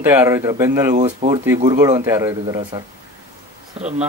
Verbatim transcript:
ಅಂತ ಯಾರು ಇದ್ರು, ಬೆನ್ನೆಲುಬು, ಸ್ಫೂರ್ತಿ, ಗುರುಗಳು ಅಂತ ಯಾರು ಇದ್ದಾರಾ ಸರ್? ಸರ್